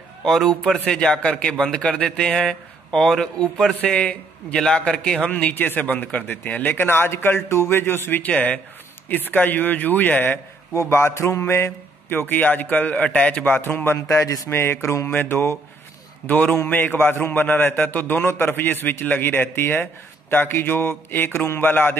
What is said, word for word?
और ऊपर से जा कर के बंद कर देते हैं और ऊपर से जला करके हम नीचे से बंद कर देते हैं। लेकिन आजकल टू वे जो स्विच है इसका यूज है वो बाथरूम में, क्योंकि आजकल अटैच बाथरूम बनता है जिसमें एक रूम में दो दो रूम में एक बाथरूम बना रहता है, तो दोनों तरफ ये स्विच लगी रहती है ताकि जो एक रूम वाला आदमी